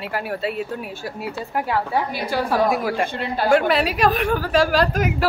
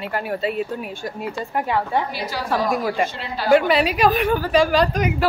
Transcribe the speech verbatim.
का नहीं होता है, ये तो नेचर नेचर्स का क्या होता है, समथिंग होता है। बट मैंने क्या बोला पता है, मैं तो एकदम